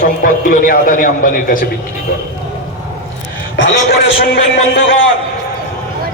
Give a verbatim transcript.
সম্পদগুলো নিয়ে আদানি আম্বানির কাছে বিক্রি করে। ভালো করে শুনবেন বন্ধুগণ,